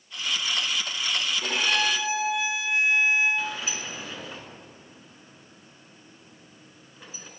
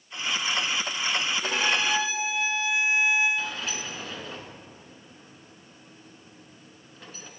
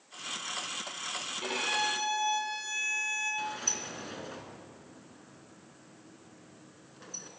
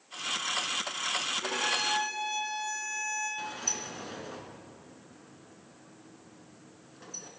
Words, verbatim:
(no speech)